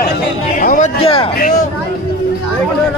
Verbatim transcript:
Awat dia.